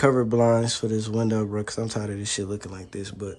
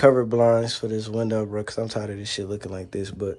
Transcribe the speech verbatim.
cover blinds for this window, bro, because I'm tired of this shit looking like this. But